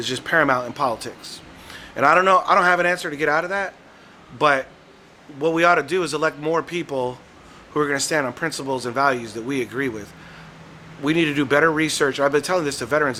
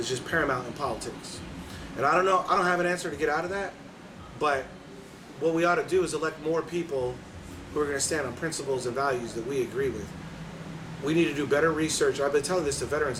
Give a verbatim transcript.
is just paramount in politics. And I don't know, I don't have an answer to get out of that, but what we ought to do is elect more people who are going to stand on principles and values that we agree with. We need to do better research. I've been telling this to veterans